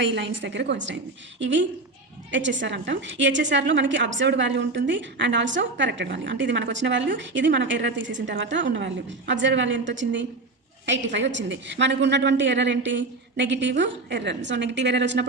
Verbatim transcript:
ఈ లైన్స్ దగ్గర కోయిన్సైడ్ అయింది. ఇవి హెచ్ఎస్ఆర్ అంటాం. ఈ హెచ్ఎస్ఆర్లో మనకి అబ్జర్వ్డ్ వాల్యూ ఉంటుంది అండ్ ఆల్సో కరెక్టెడ్ వాల్యూ. అంటే ఇది మనకు వచ్చిన వాల్యూ, ఇది మనం ఎర్రర్ తీసేసిన తర్వాత ఉన్న వాల్యూ. అబ్జర్వ్డ్ వాల్యూ ఎంత వచ్చింది? ఎయిటీ ఫైవ్ వచ్చింది. మనకు ఉన్నటువంటి ఎర్రర్ ఏంటి? Negative error. So negative error వచ్చినప్పుడు